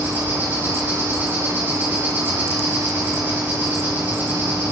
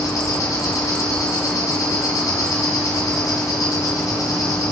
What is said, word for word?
(no speech)